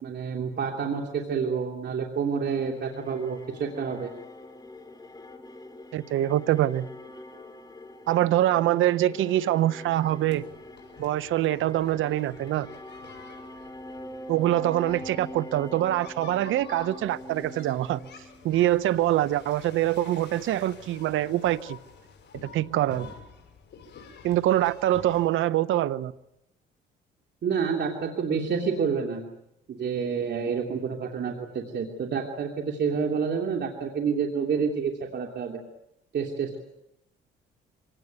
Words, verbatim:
মানে পাটা মচকে ফেলবো, নাহলে কোমরে ব্যথা পাবো, কিছু একটা হবে। এটাই হতে পারে। আবার ধরো আমাদের যে কি কি সমস্যা হবে বয়স হলে, এটাও তো আমরা জানি না, তাই না? ওগুলো তখন অনেক চেক আপ করতে হবে। তোমার আগ সবার আগে কাজ হচ্ছে ডাক্তারের কাছে যাওয়া, গিয়ে হচ্ছে বলা যে আমার সাথে এরকম ঘটেছে, এখন কি মানে উপায় কি এটা ঠিক করার। কিন্তু কোনো ডাক্তারও তো মনে হয় বলতে পারবে না। না, ডাক্তার তো বিশ্বাসই করবে না যে এরকম কোনো ঘটনা ঘটেছে। তো ডাক্তারকে তো সেভাবে বলা যাবে না, ডাক্তারকে নিজের রোগেরই চিকিৎসা করাতে হবে, টেস্ট টেস্ট